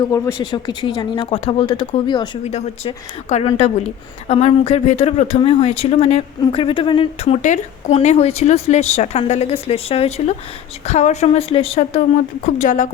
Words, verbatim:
করবো সেসব কিছুই জানি না। কথা বলতে তো খুবই অসুবিধা হচ্ছে, কারণটা বলি। আমার মুখের ভেতরে প্রথমে হয়েছিল, মানে মুখের ভেতরে মানে ঠোঁটের কোণে হয়েছিল শ্লেষ্মা, ঠান্ডা লেগে শ্লেষ্মা হয়েছিল। খাওয়ার সময় শ্লেষ্মা তো খুব জ্বালা